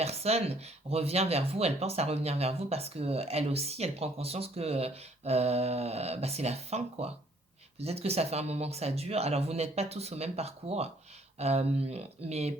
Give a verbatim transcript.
personne revient vers vous, elle pense à revenir vers vous parce qu'elle aussi, elle prend conscience que euh, bah, c'est la fin, quoi. Peut-être que ça fait un moment que ça dure. Alors, vous n'êtes pas tous au même parcours, euh, mais